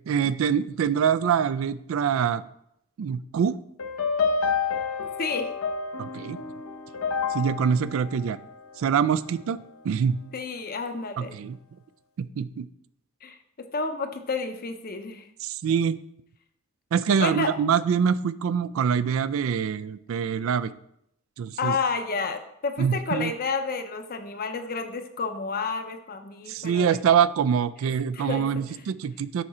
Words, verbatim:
Eh, ten, ¿Tendrás la letra Q? Sí. Ok. Sí, ya con eso creo que ya. ¿Será mosquito? Sí, ándale. Ok. Estaba un poquito difícil. Sí. Es que bueno, más bien me fui como con la idea de, del ave. Entonces, ah, ya. Te fuiste con la idea de los animales grandes como aves, mamíferos. Sí, estaba como que, como me dijiste chiquito.